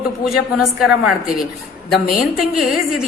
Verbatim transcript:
ಪೂಜೆ ಪುನಸ್ಕಾರ ಮಾಡ್ತೀವಿ. ದ ಮೇನ್ ಥಿಂಗ್ ಈಸ್ ಇದು